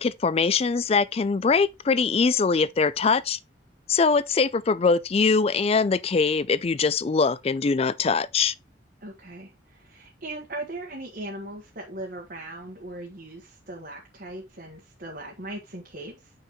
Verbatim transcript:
kit formations that can break pretty easily if they're touched, so it's safer for both you and the cave if you just look and do not touch. Okay. And are there any animals that live around or use stalactites and stalagmites in caves?